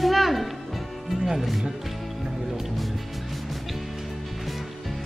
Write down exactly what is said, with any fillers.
Lalim. Lalim na.